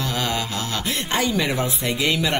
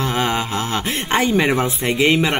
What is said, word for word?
Hai merhaba Ustay Gamer.